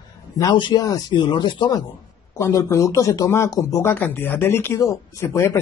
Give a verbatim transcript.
náuseas y dolor de estómago. Cuando el producto se toma con poca cantidad de líquido, se puede presentar